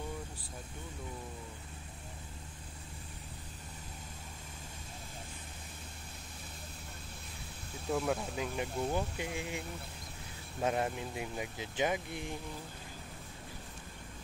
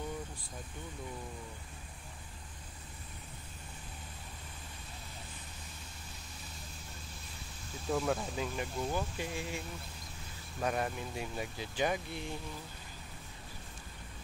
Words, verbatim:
sa dulo. Ito maraming nag-walking, maraming din nagja-jogging.